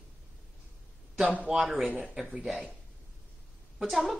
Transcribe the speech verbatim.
dump water in it every day, which I'm